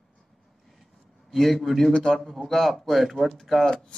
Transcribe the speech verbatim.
ये एक वीडियो के तौर पे होगा, आपको एडवर्ड का